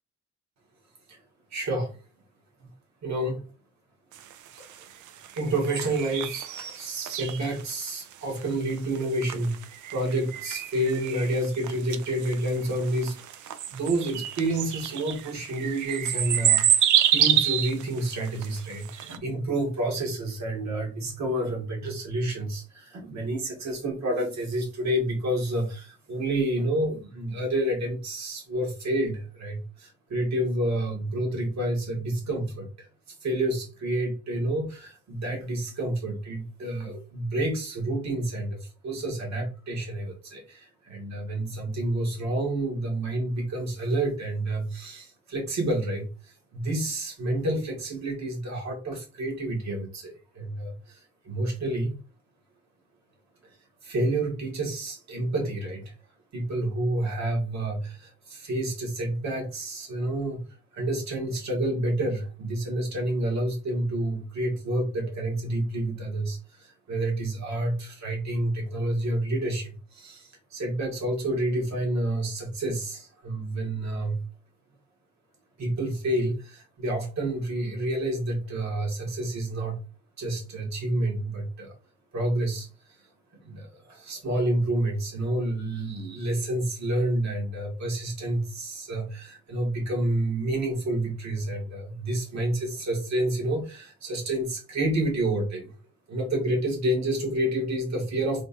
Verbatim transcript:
Sure. You know, in professional life, setbacks often lead to innovation. Projects fail, ideas get rejected, deadlines are missed. Those experiences, you know, push individuals and uh, teams to rethink strategies, right? Improve processes and uh, discover better solutions. Many successful products exist today because uh, only you know earlier attempts were failed, right? Creative uh, growth requires uh, discomfort. Failures create you know that discomfort. It uh, breaks routines and forces adaptation, I would say. And uh, when something goes wrong, the mind becomes alert and uh, flexible, right? This mental flexibility is the heart of creativity, I would say. And uh, emotionally, failure teaches empathy, right? People who have uh, faced setbacks, you know, understand struggle better. This understanding allows them to create work that connects deeply with others, whether it is art, writing, technology, or leadership. Setbacks also redefine uh, success. When uh, people fail, they often re- realize that uh, success is not just achievement but uh, progress and uh, small improvements. You know, l- lessons learned and uh, persistence. Uh, you know, become meaningful victories, and uh, this mindset sustains. You know, sustains creativity over time. One of the greatest dangers to creativity is the fear of